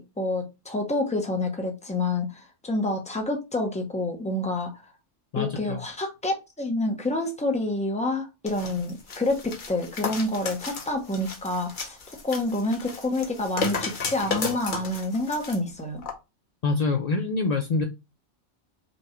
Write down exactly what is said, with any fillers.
뭐 저도 그전에 그랬지만 좀 더 자극적이고 뭔가 이렇게 맞아요. 확 깰 수 있는 그런 스토리와 이런 그래픽들 그런 거를 찾다 보니까 쪼끔 '로맨틱 코미디가 많이 죽지 않았나.'라는 생각은 있어요. 맞아요. 헬리님 말씀대